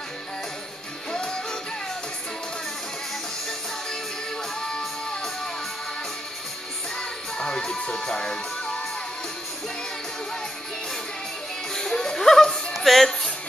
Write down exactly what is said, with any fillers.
Oh, he gets so tired. Spits.